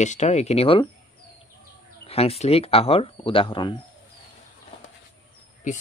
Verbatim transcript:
Star এইখিনি হ'ল সাংশ্লেষিক আহৰ উদাহৰণ।